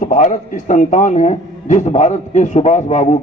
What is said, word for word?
भारत की संतान है, जिस भारत के सुभाष बाबू